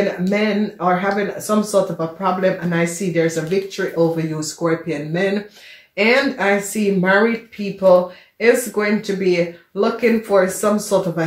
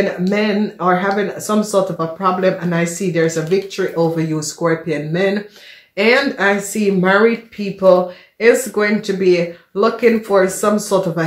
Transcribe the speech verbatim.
Men are having some sort of a problem, and I see there's a victory over you, Scorpion men. And I see married people is going to be looking for some sort of a